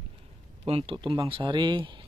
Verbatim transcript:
untuk tumbang sari